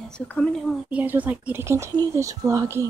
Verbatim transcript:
So comment down below if you guys would like me to continue this vlogging